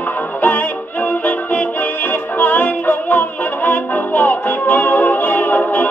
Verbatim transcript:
Back to the city, I'm the one that had to walk. If you